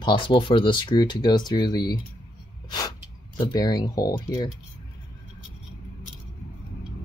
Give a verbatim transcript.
possible for the screw to go through the the bearing hole here.